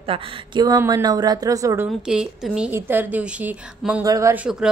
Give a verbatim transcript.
किंवा मग नवरात्र सोडून की तुम्ही इतर दिवशी मंगळवार शुक्रवार